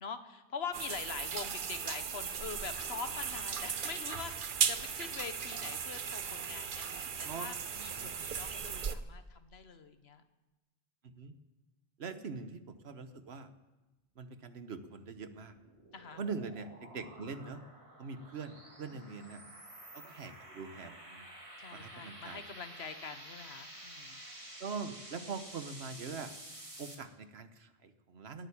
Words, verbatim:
เนาะ เพราะว่ามีหลาย ๆ วงเด็ก ๆ หลายคน เออ แบบซ้อมมานานแล้ว ไม่รู้ว่าจะไปขึ้นเวทีไหนเพื่อโชว์ผลงานเนี่ย แต่ถ้ามีแบบนี้เนาะ เออ สามารถทำได้เลย อย่างเงี้ย อือฮึ และสิ่งหนึ่งที่ผมชอบแล้วรู้สึกว่า มันเป็นการดึงดูดคนได้เยอะมาก อะฮเพราะ หะ นึ่ง เลยเนี่ย เด็ก ๆ มาเล่นเนาะ เขามีเพื่อน เพื่อนในโรงเรียนเนี่ยเขาก็แห่กันมาดูแห่ใมาให้ชก่ ำลังๆ มใจ าให้กำลังใจกันใช่ไหมคะ? อืม ถูกต้อง แล้วพอคนมันมาเยอะอะ โอกาสในการขายของร้านต่าง